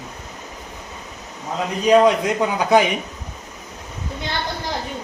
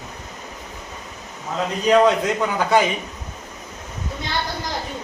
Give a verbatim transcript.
मला बी जेवायचंय पण आता काय तुम्ही आताच मला जेवू